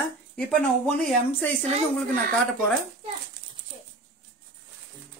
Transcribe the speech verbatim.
இப்போ நான் ஒவ்வொன்றும் எம் சைஸ்லேருந்து உங்களுக்கு நான் காட்ட போகிறேன்.